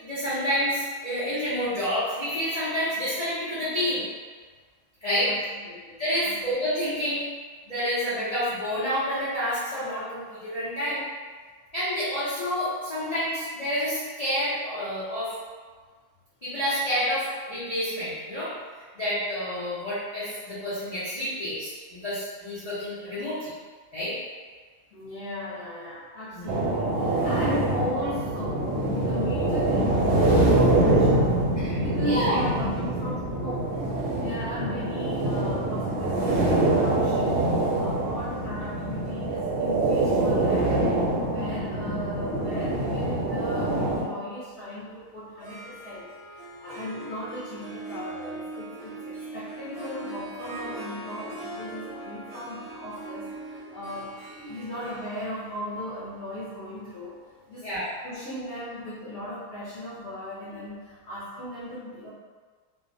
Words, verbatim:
They sometimes uh, in remote jobs we feel sometimes disconnected to the team, right? There is overthinking, there is a bit of burnout when the tasks are not completed on time, and they also sometimes there is a scare uh, of people are scared of replacement, you know, that uh, what if the person gets replaced because he's working remotely, right? Yeah, yeah, yeah, absolutely. And also, the major thing is job pressure. Because you are working from home, there are many uh, possibilities of interruption. Uh, poor connectivity is increased for them, where uh, where if the employee is trying to put one hundred percent and not achieving the targets, it's it's expected for a work from home employee because he's coming from office. Uh, he's not aware of how the employee is going through, just Yeah. pushing them with a lot of pressure of work and then asking them to